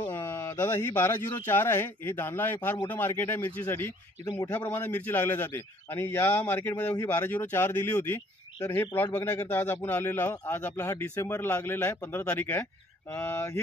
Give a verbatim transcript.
दादा ही बारा झिरो चार आहे, हे धानला हे फार मोठं मार्केट आहे मिरचीसाठी, इथं मोठ्या प्रमाणात मिरची लागल्या जाते आणि या मार्केटमध्ये ही बारा झिरो चार दिली होती। तर हे प्लॉट बघण्याकरता आज आपण आलेलो आहोत। आज आपला हा डिसेंबर लागलेला आहे, पंधरा तारीख आहे। ही